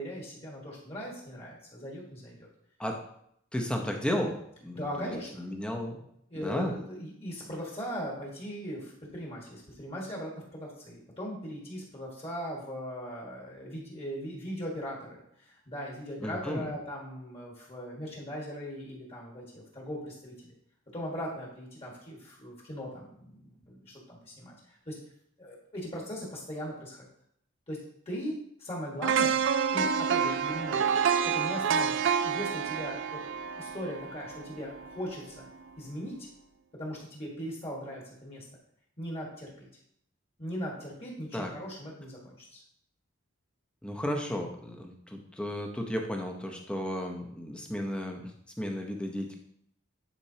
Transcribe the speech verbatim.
проверяю себя на то, что нравится, не нравится, зайдет, не зайдет. А ты сам так делал? Да, М, конечно. Менял? Да? Э, и- Из продавца пойти в предпринимателя, из предпринимателя обратно в продавцы, потом перейти из продавца в э, вид- э, ви- видеооператоры. Да, из Мгм. видеооператора там э, в мерчендайзеры или там в эти, в торговые представители. Потом обратно перейти там в, ки- в- в кино там м, что-то там поснимать. То есть э, эти процессы постоянно происходят. То есть ты, самое главное, и опять же для меня, это не остановиться. И если у тебя вот история такая, что тебе хочется изменить, потому что тебе перестало нравиться это место, не надо терпеть. Не надо терпеть, ничем Так, хорошим это не закончится. ну хорошо. Э, Тут, э, тут я понял то, что м, смена, смена вида деятельности